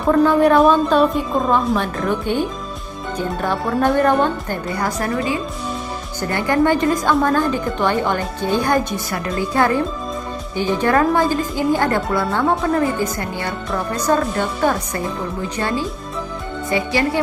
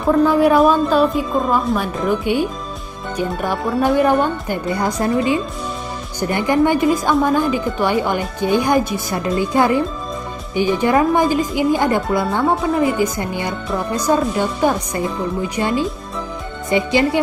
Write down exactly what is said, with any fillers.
Purnawirawan Taufikur Rahman Ruki, Jenderal Purnawirawan T B Hasanuddin, sedangkan Majelis Amanah diketuai oleh Kiai Haji Sadili Karim. Di jajaran majelis ini ada pula nama peneliti senior Profesor Doktor Saiful Mujani, Sekjen